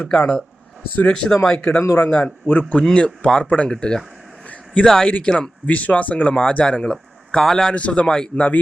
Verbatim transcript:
ാണ് സുരക്ഷിതമായി കിടന്നുറങ്ങാൻ ഒരു കുഞ്ഞ് പാർപ്പിടം കിട്ടുക. ഇതായിരിക്കണം വിശ്വാസങ്ങളും ആചാരങ്ങളും കാലാനുസൃതമായി നവീ